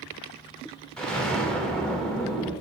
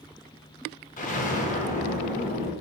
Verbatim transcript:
(no speech)